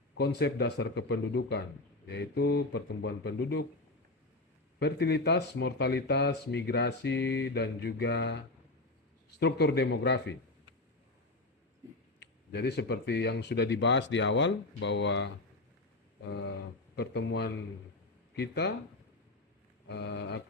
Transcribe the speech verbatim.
konsep dasar kependudukan, yaitu pertumbuhan penduduk, fertilitas, mortalitas, migrasi, dan juga struktur demografi. Jadi seperti yang sudah dibahas di awal, bahwa uh, pertemuan kita uh,